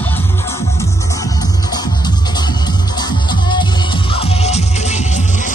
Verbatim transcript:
(no speech)